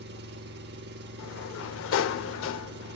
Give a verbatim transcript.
(no speech)